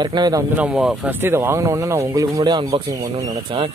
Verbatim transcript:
ஏற்கனவே இதை வந்து நம்ம ஃபர்ஸ்ட் இதை வாங்கினோடனே நான் உங்களுக்கு முன்னாடியே அன்பாக்சிங் பண்ணணும்னு நினச்சேன்.